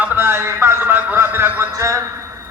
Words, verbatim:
আপনারা এই পাঁচবার ঘোরাফেরা করছেন,